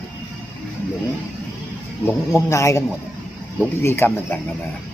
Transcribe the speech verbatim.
หลงหลงงมงายกันหมดหลงพิธีกรรมต่างๆนานา